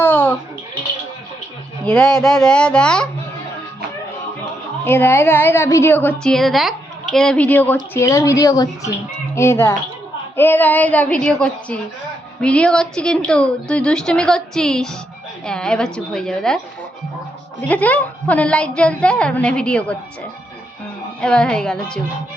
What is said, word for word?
এরা এরা এরা এরা এরা এরা এরা ভিডিও করছি, এরা দেখ এরা ভিডিও করছি, এরা ভিডিও করছি, এরা এরা এরা ভিডিও করছি, ভিডিও করছি কিন্তু তুই দুষ্টুমি করছিস। হ্যাঁ এবার চুপ হয়ে যাবে, দেখ দেখেছে ফোনের লাইট জ্বলতে আর মানে ভিডিও করছে। এবার হয়ে গেল চুপ।